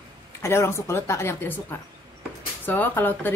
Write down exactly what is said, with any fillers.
Ada orang suka letak, ada yang tidak suka. So kalau teri